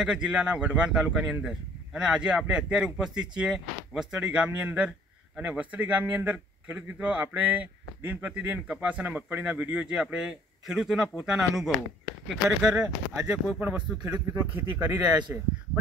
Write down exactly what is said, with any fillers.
જિલ્લાના વઢવાણ તાલુકાની અંદર અને આજે આપણે અત્યારે ઉપસ્થિત છીએ વસ્તડી ગામની અંદર અને વસ્તડી ગામની અંદર ખેડૂત મિત્રો આપણે દિન પ્રતિદિન કપાસ અને મગફળીના વિડીયો જે આપણે ખેડૂતોના પોતાના અનુભવો કે ખરેખર આજે કોઈ પણ વસ્તુ ખેડૂત મિત્રો ખેતી કરી રહ્યા છે